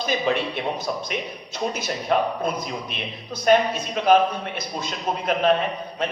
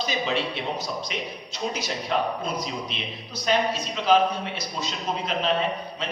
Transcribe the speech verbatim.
सबसे बड़ी एवं सबसे छोटी संख्या कौन सी होती है। तो सेम इसी प्रकार से हमें इस क्वेश्चन को भी करना है।